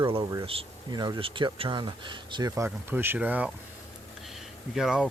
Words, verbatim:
over this, you know, just kept trying to see if I can push it out. You got all